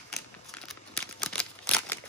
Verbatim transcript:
(no speech)